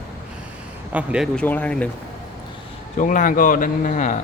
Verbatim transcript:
เอาเดี๋ยวดูช่วงล่างนิดนึงช่วงล่างก็ด้านหน้า